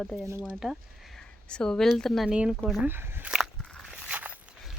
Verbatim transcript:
అవుతాయి అన్నమాట. సో వెళ్తున్నా నేను కూడా.